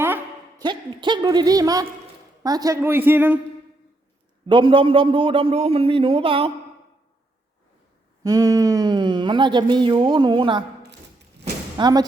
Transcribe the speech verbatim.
มาเช็คเช็คดูดีๆมามาเช็คดูอีกทีนึงดมดมดมดูดมดูมันมีหนูเปล่าอืมมันน่าจะมีอยู่หนูนะอ่ะมา